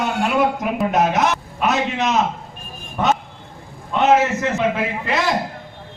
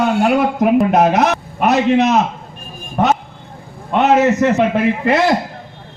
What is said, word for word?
ನಲವತ್ತೊಂದಾಗ ಆಗಿನ R S S ಬರೀತೆ